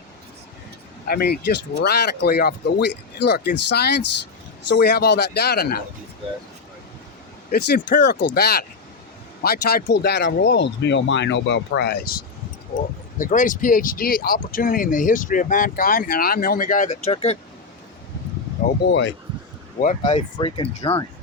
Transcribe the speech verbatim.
I mean, just radically off the... We, look, in science, so we have all that data now. It's empirical data. My tide pool data owns me on my Nobel Prize. The greatest PhD opportunity in the history of mankind, and I'm the only guy that took it. Oh boy, what a freaking journey.